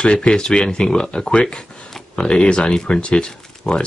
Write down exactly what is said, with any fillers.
appears to be anything but a quick, but it is only printed. Well,